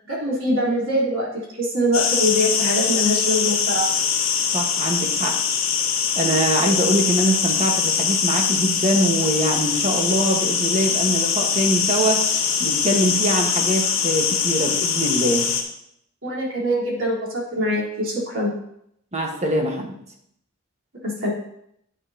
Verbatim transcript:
حاجات مفيدة مش زي دلوقتي، بتحسي إن الوقت بيضيع في حاجات ما لهاش لازمة بصراحة. صح عندِك حق. أنا عايزة أقول لِك إن أنا استمتعت بالحديث معاكِ جدًا، ويعني إن شاء الله بإذن الله يبقى لنا لقاء تاني سوا نتكلم فيه عن حاجات كتيرة بإذن الله. وأنا كمان جدًا اتبسطت معاكِ، شكرًا. مع السلامة حبيبتي. مع السلامة.